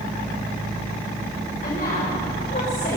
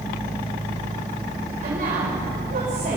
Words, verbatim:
And now, let's say